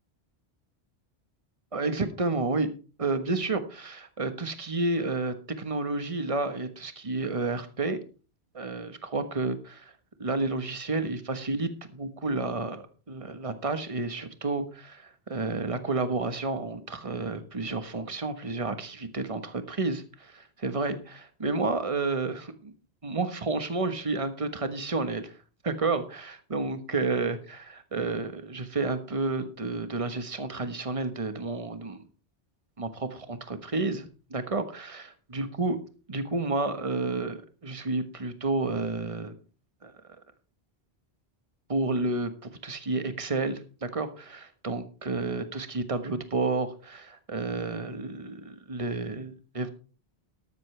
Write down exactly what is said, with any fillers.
Ah, exactement, oui, Euh, bien sûr. Euh, tout ce qui est euh, technologie là et tout ce qui est E R P, euh, je crois que là les logiciels ils facilitent beaucoup la, la, la tâche et surtout euh, la collaboration entre euh, plusieurs fonctions, plusieurs activités de l'entreprise. C'est vrai. Mais moi, euh, moi franchement, je suis un peu traditionnel, d'accord? Donc euh, euh, je fais un peu de, de la gestion traditionnelle de, de mon, de ma propre entreprise, d'accord? Du coup, du coup, moi, euh, je suis plutôt euh, pour le, pour tout ce qui est Excel, d'accord? Donc, euh, tout ce qui est tableau de bord, euh, les, les